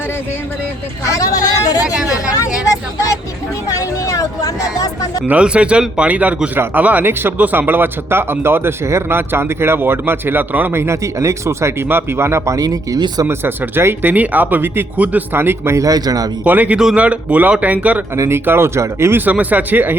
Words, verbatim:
Null સે જલ પાણીદાર ગુજરાત આવા અનેક શબ્દો સાંભળવા છતાં અમદાવાદ શહેરના ચાંદખેડા વોર્ડમાં છેલ્લા ત્રણ મહિનાથી અનેક સોસાયટીમાં પીવાના પાણીની કેવી સમસ્યા સર્જાઈ તેની આપવીતી ખુદ સ્થાનિક મહિલાએ જણાવી. કોને કીધું નળ, બોલાવો ટેન્કર અને નીકાળો જળ, એવી સમસ્યા છે અહીં